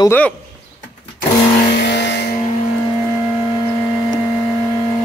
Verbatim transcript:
Hold up.